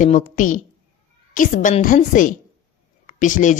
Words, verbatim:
मुक्ति, किस बंधन से? पिछले